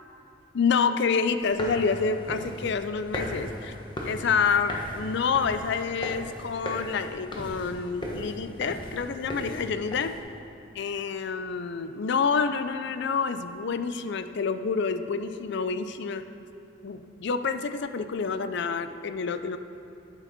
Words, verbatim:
No, qué viejita, esa salió hace, hace que, hace unos meses. Esa, no, esa es con, la, con Lily Depp, creo que se llama, la hija de Johnny Depp. Em, no, no, no, no, no, es buenísima, te lo juro, es buenísima, buenísima. Yo pensé que esa película iba a ganar en el otro.